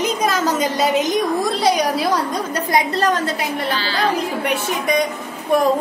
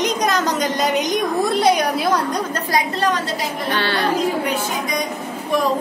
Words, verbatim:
வெளி கிராமங்கள்ல வெளி ஊர்லயும் வந்து இந்த ஃபிளட்ல வந்த டைம்ல எல்லாம் பெட்ஷீட்